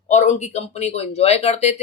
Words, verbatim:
और उनकी कंपनी को एंजॉय करते थे।